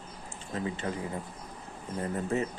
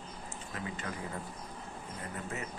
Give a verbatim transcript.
Let me tell you in a, in a bit.